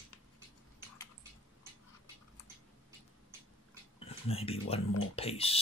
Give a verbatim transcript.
Maybe one more piece.